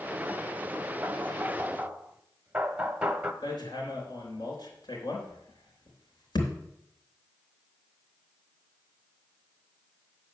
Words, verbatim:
Edge hammer on mulch, take one.